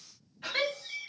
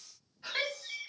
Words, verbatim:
(no speech)